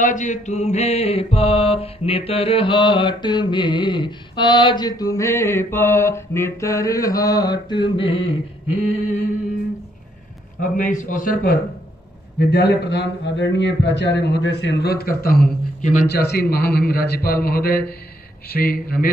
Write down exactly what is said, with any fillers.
आज तुम्हें पा नेतरहाट में, आज तुम्हें पा नेतरहाट में। अब मैं इस अवसर पर विद्यालय प्रधान आदरणीय प्राचार्य महोदय से अनुरोध करता हूं कि मंचासीन महामहिम राज्यपाल महोदय श्री रमेश